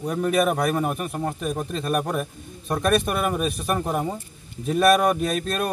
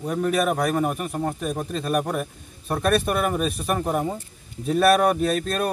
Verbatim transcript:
web media भाई मैंने अच्छा समस्त एकत्रित होला सरकारी स्तर में रजिस्ट्रेशन करामु जिलार डीआईपी